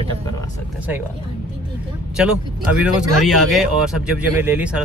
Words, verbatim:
Setup करवा सकते हैं। सही बात। चलो अभी तो बस घर ही आ गए और सब्जी वब्जी हमें ले ली।